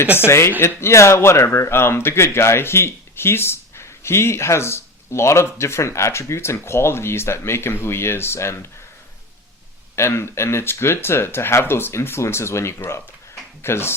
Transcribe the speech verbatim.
say it. Yeah, whatever. Um, the good guy. He he's he has a lot of different attributes and qualities that make him who he is, and and and it's good to to have those influences when you grow up, because